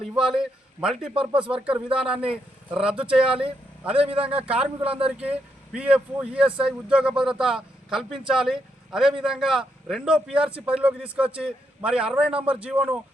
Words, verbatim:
ఇవ్వాలి. Multipurpose worker విధానాన్ని రద్దు చేయాలి. అదేవిధంగా కార్మికులందరికీ పీఎఫ్ ఈఎస్ఐ ఉద్యోగ భద్రత కల్పించాలి. అదేవిధంగా రెండో పీఆర్సీ పరిలోకి తీసుకొచ్చి మరి అరవై నంబర్ జీవోను